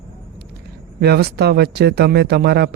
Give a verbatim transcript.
વ્યવસ્થા વચ્ચે તમે તમારા